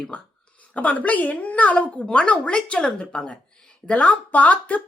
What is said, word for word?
தெரியுமா? அப்ப அந்த பிள்ளைங்க என்ன அளவுக்கு மன உளைச்சல் இருந்திருப்பாங்க. இதெல்லாம் பார்த்து